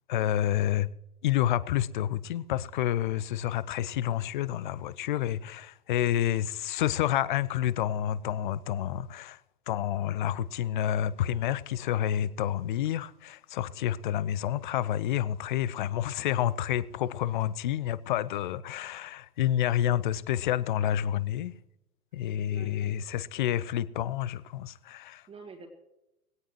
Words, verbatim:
heu, il y aura plus de routine parce que ce sera très silencieux dans la voiture et et ce sera inclus dans dans dans dans la routine, heu, primaire qui serait dormir, sortir de la maison, travailler, rentrer. Vraiment, c'est rentrer proprement dit. Il n'y a pas de il n'y a rien de spécial dans la journée Ouais. et c'est ce qui est flippant, je pense. Non, mais